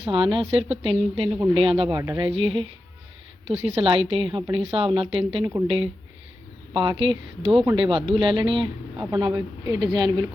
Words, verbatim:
ਆਸਾਨ ਸਿਰਫ ਤਿੰਨ ਤਿੰਨ ਕੁੰਡਿਆਂ ਦਾ ਬਾਰਡਰ ਹੈ ਜੀ। ਇਹ ਤੁਸੀਂ ਸਿਲਾਈ 'ਤੇ ਆਪਣੇ ਹਿਸਾਬ ਨਾਲ ਤਿੰਨ ਤਿੰਨ ਕੁੰਡੇ ਪਾ ਕੇ ਦੋ ਕੁੰਡੇ ਵਾਧੂ ਲੈ ਲੈਣੇ ਆ। ਆਪਣਾ ਇਹ ਡਿਜ਼ਾਈਨ ਬਿਲਕੁਲ